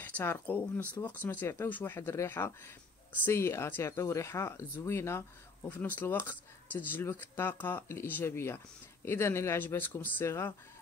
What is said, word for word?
احترقوا وفي نفس الوقت ما تعطيوش واحد الريحه سيئه، تعطيو ريحه زوينه وفي نفس الوقت تتجلبك الطاقه الايجابيه. اذا الى عجبتكم الصيغه